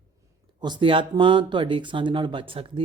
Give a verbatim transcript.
ਉਸ ਦੀ ਆਤਮਾ ਤੁਹਾਡੀ ਇੱਕ ਸਾਂਝ ਨਾਲ ਬਚ ਸਕਦੀ